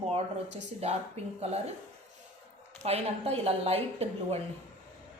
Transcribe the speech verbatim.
Border వచ్చేసి dark pink colour, పైన అంతా ఇలా లైట్ బ్లూ అండి.